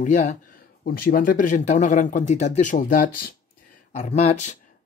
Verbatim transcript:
on s'hi van representar una gran quantitat de soldats armats